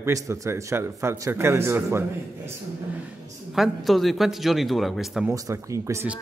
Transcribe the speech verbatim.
Questo cioè, fa cercare Beh, di tirare fuori. Assolutamente, assolutamente. Quanto, quanti giorni dura questa mostra qui in questi